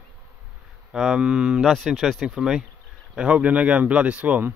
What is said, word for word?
Um, that's interesting for me. I hope they're not getting bloody swarm.